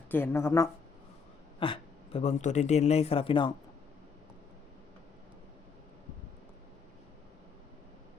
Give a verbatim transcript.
เจนนะครับเนาะอ่ะไปเบิ่งตัวเด่นๆเลยครับพี่น้อง